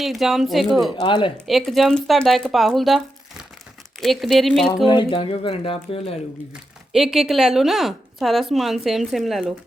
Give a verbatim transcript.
एक जम्स एक आ ले एक जम्स ਤੁਹਾਡਾ ਇੱਕ ਪਾਹੁਲ ਦਾ ਇੱਕ ਡੇਰੀ ਮਿਲਕ ਉਹ ਇਦਾਂ ਕਿਉਂ ਕਰਨ ਦਾ ਆਪੇ ਲੈ ਲੂਗੀ ਇੱਕ ਇੱਕ ਲੈ ਲਓ ਨਾ ਸਾਰਾ ਸਮਾਨ ਸੇਮ ਸੇਮ ਲੈ ਲਓ